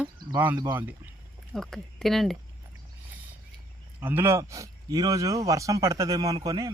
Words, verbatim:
బాగుంది బాగుంది ఓకే తినండి. అందులో ఈరోజు వర్షం పడుతుందేమో అనుకొని